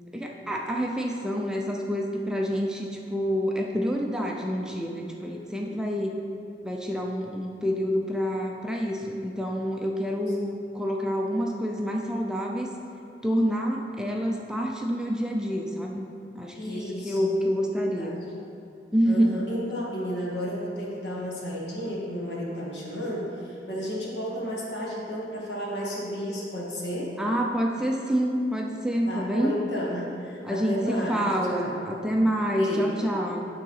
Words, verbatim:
E a, a refeição, né? Essas coisas que pra gente, tipo, é prioridade no dia, né? Tipo, a gente sempre vai, vai tirar um, um período pra, pra isso. Então, eu quero colocar algumas coisas mais saudáveis, tornar elas parte do meu dia a dia, sabe? Acho que isso que eu, Isso, que eu gostaria. verdade. Aham. Então, menina, agora eu vou ter que dar uma saidinha, que meu marido tá me chamando, mas a gente volta mais tarde, então, para falar mais sobre isso, pode ser? Ah, pode ser sim, pode ser, tá Tá bom, bem? então. A Até gente se mais. fala. Tchau. Até mais. Tchau, Beijo. tchau.